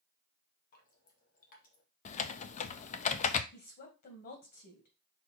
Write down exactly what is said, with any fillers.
He swept the multitude